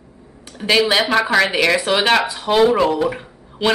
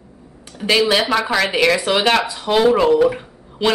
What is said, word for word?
they left my car there, so it got totaled